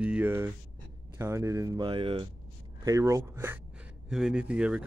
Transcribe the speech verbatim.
be uh, counted in my uh, payroll if anything ever